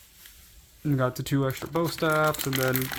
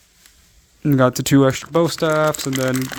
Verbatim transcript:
And got the two extra bow staffs, and then